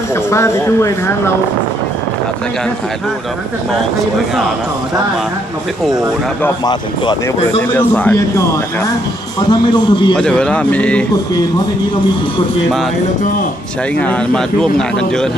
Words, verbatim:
กลับบ้านไปด้วยนะฮะเราในการถ่ายรูปนะมองสวยงามนะเข้ามาที่อู่นะครับก็มาถึงจอดนี้บริเวณนี้เลี้ยวซ้ายนะครับเพราะถ้าไม่ลงทะเบียนก็จะเวลามีมาใช้งานมาร่วมงานกันเยอะ